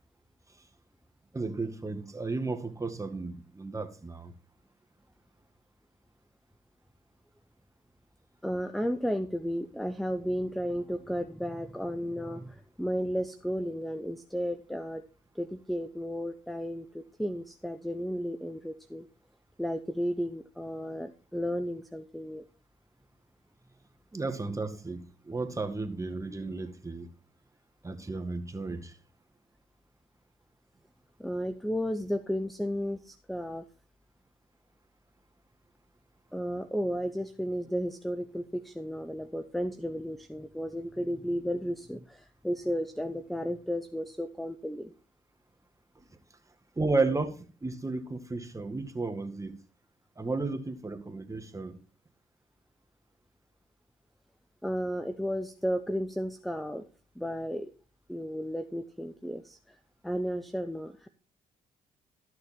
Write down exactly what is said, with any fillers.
That's a great point. Are you more focused on, on that now? Uh, I'm trying to be. I have been trying to cut back on uh, mindless scrolling and instead uh, dedicate more time to things that genuinely enrich me, like reading or learning something new. That's fantastic. What have you been reading lately that you have enjoyed? Uh, it was the Crimson Scarf. Uh, oh, I just finished the historical fiction novel about French Revolution. It was incredibly well research- researched, and the characters were so compelling. Oh, I love historical fiction. Which one was it? I'm always looking for recommendation. Uh, it was the Crimson Scarf by you. Let me think. Yes, Anna Sharma.